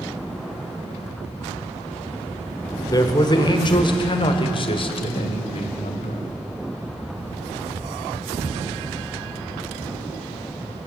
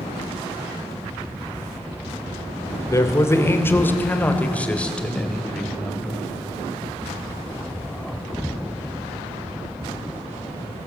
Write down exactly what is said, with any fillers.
Therefore, the angels cannot exist in any big number.